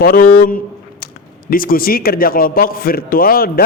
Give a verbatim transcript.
forum diskusi kerja kelompok virtual dan